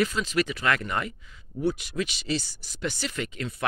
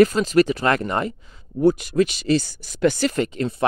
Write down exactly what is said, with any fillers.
difference with the Dragon Eye, which, which is specific in fact